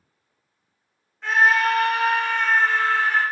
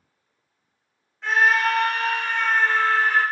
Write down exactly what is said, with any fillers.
(no speech)